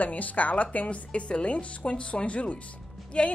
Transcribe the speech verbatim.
da minha escala temos excelentes condições de luz.